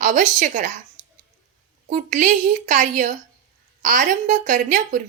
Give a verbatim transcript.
अवश्य करा. कुठलेही कार्य आरंभ करण्यापूर्वी